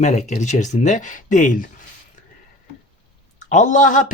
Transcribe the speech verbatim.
melekler içerisinde değildir. Allah'a